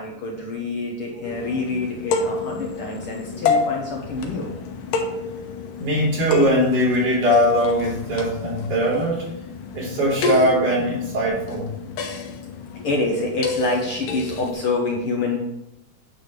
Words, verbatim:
I could read it, uh, reread it a hundred times and still find something new. Me too, and the witty dialogue is just unparalleled. It's so sharp and insightful. It is. It's like she is observing human